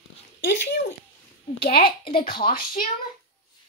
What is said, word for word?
if you get the costume,